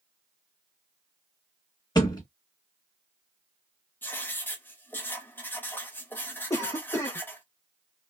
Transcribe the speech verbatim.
(no speech)